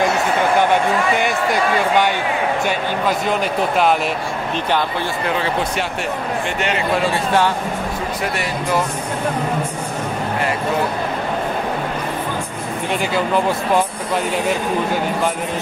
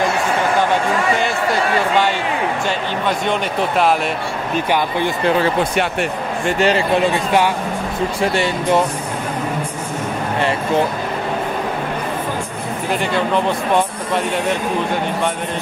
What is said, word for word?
Si trattava di un test e qui ormai c'è invasione totale di campo. Io spero che possiate vedere quello che sta succedendo. Ecco, si vede che è un nuovo sport qua di Leverkusen, invadere